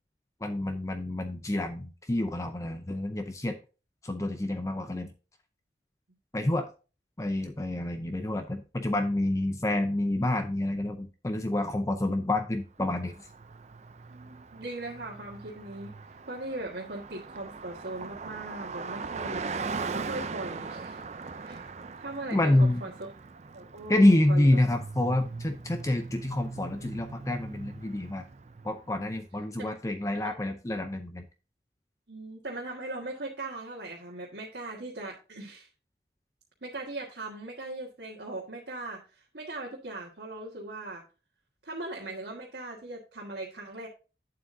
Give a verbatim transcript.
มันมันมันมันจีรังที่อยู่กับเรามานานดังนั้นอย่าไปเครียดส่วนตัวจะคิดอย่างนั้นมากกว่าก็เลยไปทั่วไปไปอะไรอย่างงี้ไปทั่วแต่ปัจจุบันมีแฟนมีบ้านมีอะไรกันแล้วก็รู้สึกว่าคอมฟอร์ตโซนมันกว้างขึ้นประมาณนี้ดีเลยค่ะความคิดนี้เพราะนี่แบบเป็นคนติดคอมฟอร์ตโซนมากๆแบบไม่เคยไม่เคยปล่อยถ้าเมื่อไหร่มันคอมฟอร์ตโซนก็ดีดีนะครับเพราะว่าถ้าถ้าเจอจุดที่คอมฟอร์ตแล้วจุดที่เราพักได้มันเป็นเรื่องที่ดีมากเพราะก่อนหน้านี้ผมรู้สึกว่าตัวเองไร้ลากไประดับหนึ่งเหมือนกันแต่มันทำให้เราไม่ค่อยกล้าเท่าไหร่ค่ะแบบไม่กล้าที่จะไม่กล้าที่จะทำไม่กล้าที่จะแสดงออกไม่กล้าไม่กล้าไปทุกอย่างเพราะเรารู้สึกว่าถ้าเมื่อไหร่หมายถึงว่าไม่กล้าที่จะทำอะไรครั้งแรก